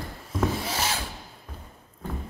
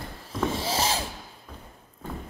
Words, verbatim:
(no speech)